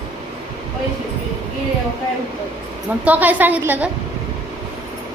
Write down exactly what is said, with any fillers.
पैसे गेले काय होतं मग तो काय सांगितलं ग